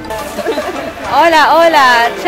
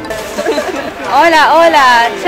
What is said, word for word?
Hola, hola.